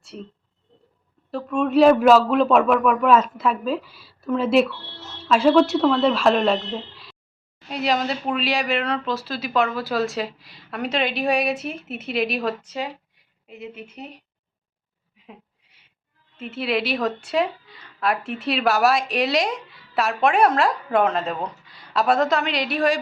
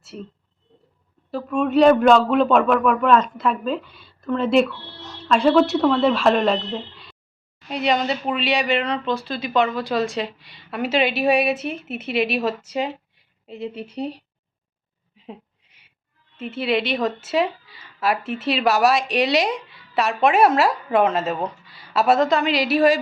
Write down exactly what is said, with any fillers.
তো পুরুলিয়ার ব্লগগুলো পরপর পরপর আসতে থাকবে, তোমরা দেখো, আশা করছি তোমাদের ভালো লাগবে। এই যে আমাদের পুরুলিয়ায় বেরোনোর প্রস্তুতি পর্ব চলছে। আমি তো রেডি হয়ে গেছি, তিথি রেডি হচ্ছে। এই যে তিথি তিথি রেডি হচ্ছে, আর তিথির বাবা এলে তারপরে আমরা রওনা দেব। আপাতত আমি রেডি হয়ে